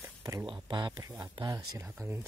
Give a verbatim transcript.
perlu apa perlu apa silahkan